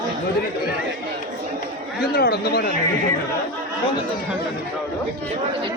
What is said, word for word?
ఇంద్ర వాడు అందమాట